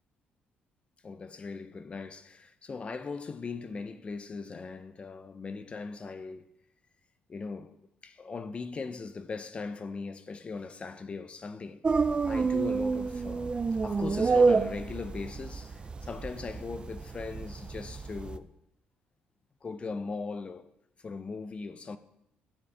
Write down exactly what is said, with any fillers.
Oh, that's really good, nice. So I've also been to many places, and uh, many times I, you know, on weekends is the best time for me, especially on a Saturday or Sunday. I do a lot of, uh, of course, it's not on a regular basis. Sometimes I go out with friends just to go to a mall or for a movie or something.